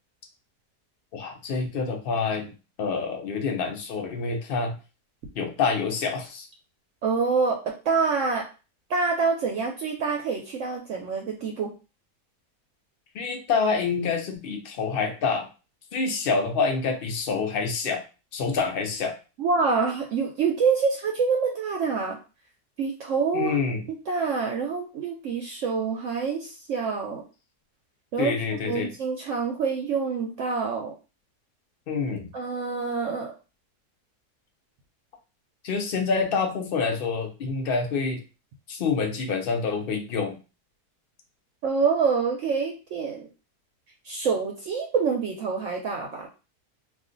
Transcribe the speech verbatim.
哇，这个的话，呃，有一点难说，因为它有大有小。哦，呃大大到怎样？最大可以去到怎么个地步？最大应该是比头还大，最小的话应该比手还小，手掌还小。哇，有有电线差距那么大的啊比头还嗯，大，然后又比手还小，然后对对对对，我们经常会用到，嗯，嗯、就是现在大部分来说，应该会出门基本上都会用。哦，OK，电，手机不能比头还大吧？